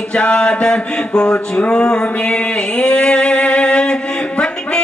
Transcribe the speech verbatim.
चादर को चूमे